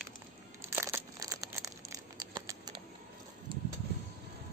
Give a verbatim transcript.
(no speech)